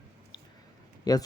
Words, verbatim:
याच